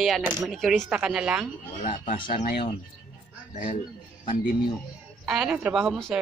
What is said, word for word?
Ayan, nagmanicurista ka na lang? Wala pa sa ngayon. Dahil pandemyo. Ah, anong trabaho mo, sir?